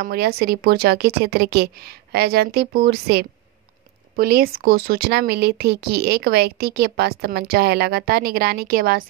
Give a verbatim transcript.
जामुरिया श्रीपुर चौकी क्षेत्र के वैजंतीपुर से पुलिस को सूचना मिली थी कि एक व्यक्ति के पास तमंचा है। लगातार निगरानी के बाद